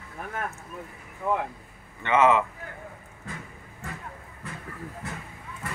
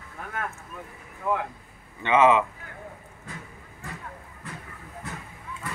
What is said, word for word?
Na na, mag... Kawan. Oo.